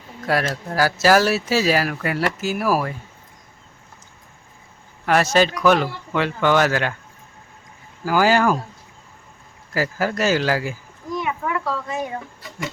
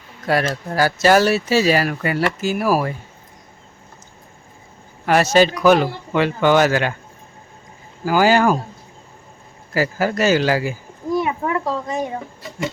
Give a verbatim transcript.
કરે કરે આ ચાલુ થઈ જાય એનું કઈ નક્કી ન હોય. આ સાઈડ ખોલું ઓલ પવાદરા નયા હું કઈક હરગાયું લાગે.